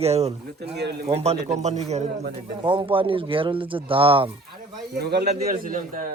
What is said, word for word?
গ্যারল company কোম্পানির গ্যারল কোম্পানির গ্যারলের যে দাম